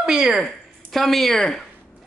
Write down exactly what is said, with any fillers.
Come here. Come here.